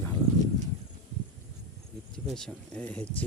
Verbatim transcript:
ಹೆಚ್ಚು ಪೇಶ ಹೆಚ್ಚು